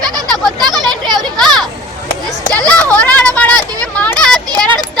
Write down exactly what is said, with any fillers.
ಗೊತ್ತಾಗಲ್ಲ ಅವ್ರಿಗ ಇಷ್ಟೆಲ್ಲ ಹೋರಾಟ ಮಾಡತ್ತೀವಿ ಮಾಡತ್ತಿ ಎರಡು